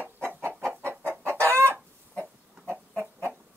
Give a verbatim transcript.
(no speech)